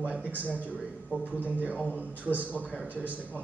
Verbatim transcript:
might exaggerate or put in their own twist or characteristic on